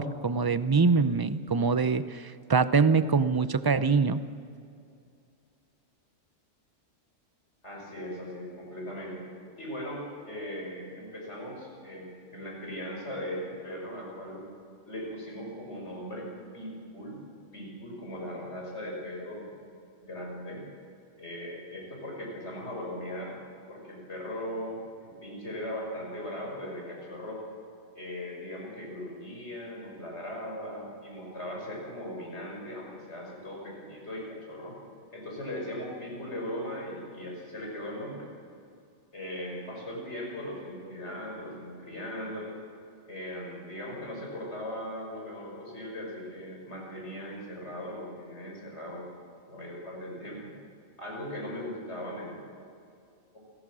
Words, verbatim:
como de mímenme, como de trátenme con mucho cariño. Así es, así es, completamente. Y bueno, eh, empezamos en, en la crianza de este perro, al cual le pusimos como nombre Pitbull, Pitbull como la raza de perro grande. Eh, esto porque empezamos a bromear, porque el perro, el pincher era bastante bravo desde cachorro. Eh, digamos que gruñía, nos ladraba y mostraba ser como dominante, aunque sea así todo pequeñito y cachorro. Entonces le decíamos Pitbull de broma y, y así se le quedó el nombre. Eh, pasó el tiempo, lo fuimos cuidando, lo fuimos criando. Eh, digamos que no se portaba lo mejor posible, así que mantenía encerrado, lo mantenía encerrado la mayor parte del tiempo. Algo que no me gustaba, me,